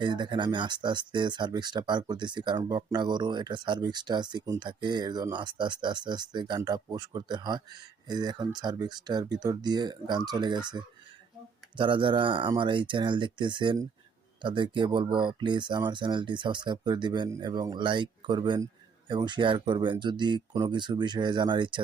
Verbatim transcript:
এই যে দেখেন আমি আস্তে আস্তে সার্ভিক্সটা পার করতেছি, কারণ বকনা গরু এটা সার্ভিক্সটা চিকুন থাকে, এর জন্য আস্তে আস্তে আস্তে আস্তে গানটা পুশ করতে হয়। এই যে এখন সার্ভিক্সটার ভিতর দিয়ে গান চলে গেছে। যারা যারা আমার এই চ্যানেল দেখতেছেন তাদেরকে বলবো প্লিজ আমার চ্যানেলটি সাবস্ক্রাইব করে দিবেন এবং লাইক করবেন এবং শেয়ার করবেন। যদি কোনো কিছু বিষয়ে জানার ইচ্ছা